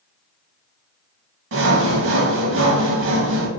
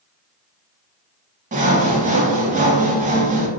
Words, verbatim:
(no speech)